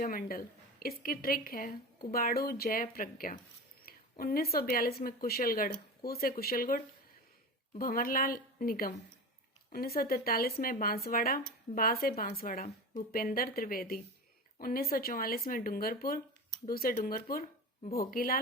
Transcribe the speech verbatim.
मंडल। इसकी ट्रिक है कुबाड़ू जय प्रज्ञा। उन्नीस सौ बयालीस में कुशलगढ़, कु से कुशलगढ़, भंवरलाल निगम। उन्नीस सौ तैंतालीस में बांसवाड़ा, बा से बांसवाड़ा, भूपेंद्र त्रिवेदी। उन्नीस सौ चौवालीस में डूंगरपुर, डू से डूंगरपुर, भोगीलाल